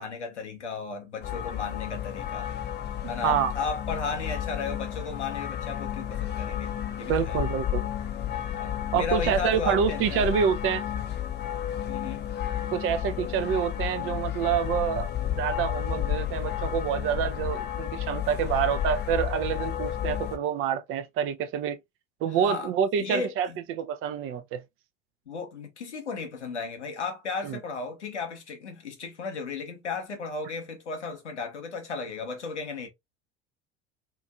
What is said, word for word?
खाने का तरीका और बच्चों को मारने का तरीका, है ना। हाँ आप पढ़ाने अच्छा रहे हो, बच्चों को मारने में बच्चे आपको क्यों पसंद करेंगे? बिल्कुल बिल्कुल। और कुछ ऐसे खड़ूस टीचर भी होते हैं, कुछ ऐसे टीचर भी होते हैं जो मतलब ज्यादा होमवर्क दे देते हैं बच्चों को, बहुत ज्यादा, जो उनकी क्षमता के बाहर होता है, फिर अगले दिन पूछते हैं तो फिर वो मारते हैं, इस तरीके से भी। तो वो हाँ, वो टीचर शायद किसी को पसंद नहीं होते, वो किसी को नहीं पसंद आएंगे भाई। आप प्यार से पढ़ाओ, ठीक है, आप स्ट्रिक्ट स्ट्रिक्ट होना जरूरी, लेकिन प्यार से पढ़ाओगे, फिर थोड़ा सा उसमें डांटोगे तो अच्छा लगेगा, बच्चों को कहेंगे नहीं